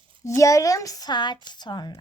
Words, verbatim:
Yarım saat sonra.